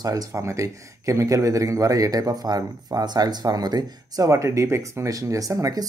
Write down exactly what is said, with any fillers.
Soils form అవుతాయి, chemical weathering ద్వారా ఏ type of form soils form అవుతాయి. సో వాటి డీప్ ఎక్స్ప్లెనేషన్ చేస్తే మనకి